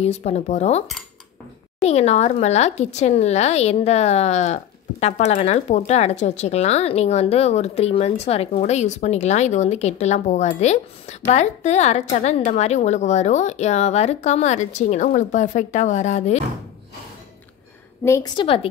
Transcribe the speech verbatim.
Use பண்ண போகிறோம். நீங்கள் நார்மலாக கிச்சனில் எந்த டப்பாவில் வேணாலும் போட்டு அடைச்சி வச்சுக்கலாம். நீங்கள் வந்து ஒரு த்ரீ மந்த்ஸ் வரைக்கும் கூட யூஸ் பண்ணிக்கலாம். இது வந்து கெட்டுலாம் போகாது. வறுத்து அரைச்சா தான் இந்த மாதிரி உங்களுக்கு வரும். வறுக்காமல் அரைச்சிங்கன்னா உங்களுக்கு பர்ஃபெக்டாக வராது. நெக்ஸ்ட்டு பார்த்திங்கன்னா